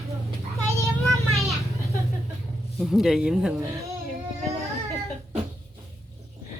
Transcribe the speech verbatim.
จะยิ้มทำไมอ่ะอย่ายิ้มทำไม